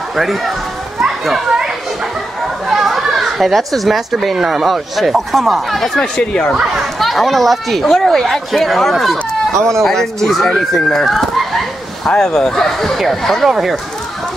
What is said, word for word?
Ready? Go. Hey, that's his masturbating arm. Oh, shit. Oh, come on. That's my shitty arm. I want a lefty. Literally, I can't arm wrestle. I want a lefty. I didn't lose anything there. I have a... Here, put it over here.